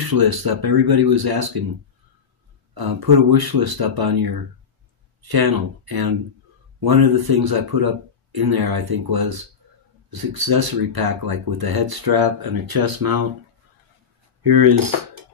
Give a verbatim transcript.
list up. Everybody was asking, uh, put a wish list up on your channel. And one of the things I put up in there, I think, was this accessory pack, like with a head strap and a chest mount. Here is